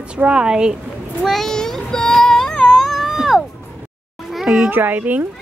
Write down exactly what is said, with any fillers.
That's right. Rainbow! Are you driving?